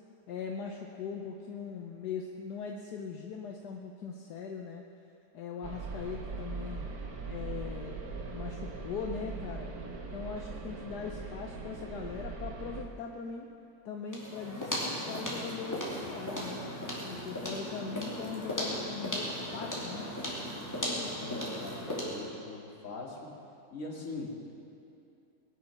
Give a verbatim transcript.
é, machucou um pouquinho, meio, não é de cirurgia, mas está um pouquinho sério, né? É, o Arrascaeta também é, machucou, né, cara? Então eu acho que tem que dar espaço para essa galera para aproveitar para mim também para descansar o jogador do cara, né? Porque teoricamente é um jogador fácil, né? Fácil. E assim,